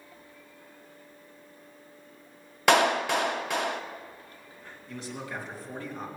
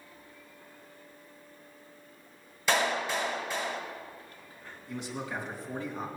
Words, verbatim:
You must look after forty ox.